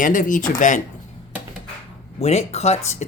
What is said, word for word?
End of each event, when it cuts its